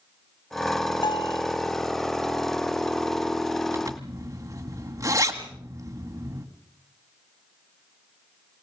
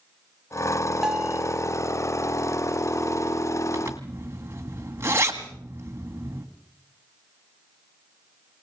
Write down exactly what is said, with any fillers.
(no speech)